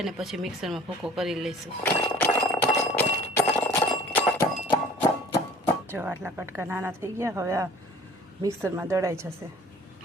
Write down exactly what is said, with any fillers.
અને પછી મિક્સરમાં ભૂકો કરી લઈશું। જો આટલા કટકા નાના થઈ ગયા, હવે આ મિક્સરમાં દળાઈ જશે।